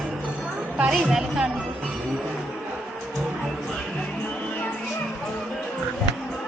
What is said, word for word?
പറയുന്നാലും കാണുന്നു.